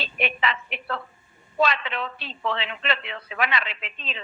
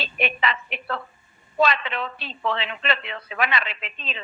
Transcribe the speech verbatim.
estas, estos cuatro tipos de nucleótidos se van a repetir